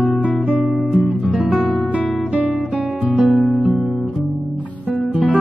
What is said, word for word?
(no speech)